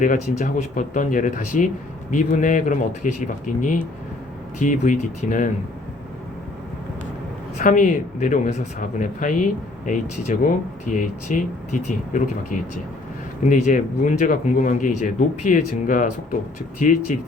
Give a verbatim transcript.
내가 진짜 하고 싶었던 얘를 다시 미분의 그럼 어떻게 식이 바뀌니? dvdt는 삼이 내려오면서 사분의 파이 h제곱 dh dt 이렇게 바뀌겠지. 근데 이제 문제가 궁금한 게 이제 높이의 증가 속도, 즉 dh